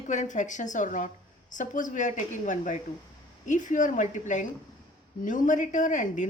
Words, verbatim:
equivalent fractions or not? Suppose we are taking one by two. If you are multiplying numerator and denominator